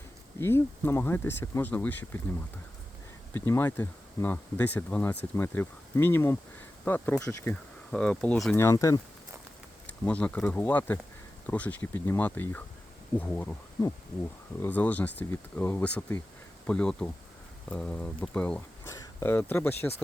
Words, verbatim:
І намагайтеся як можна вище піднімати. Піднімайте на десять-дванадцять метрів мінімум, та трошечки положення антен можна коригувати, трошечки піднімати їх угору, ну, у в залежності від висоти польоту БПЛА. Треба ще сказати,